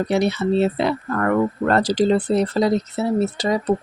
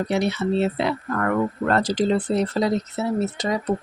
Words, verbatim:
জলকীয়া দি সানি আছে আৰু পুৰা জুতি লৈছে। এইফালে দেখিছেনে মিষ্টাৰে পোক